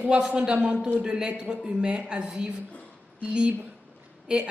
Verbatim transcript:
Droits fondamentaux de l'être humain à vivre libre